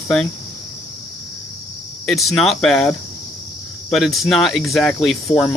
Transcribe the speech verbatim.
thing. It's not bad, but it's not exactly for my